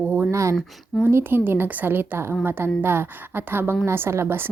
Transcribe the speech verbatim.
puhunan. Ngunit hindi nagsalita ang matanda at habang nasa labas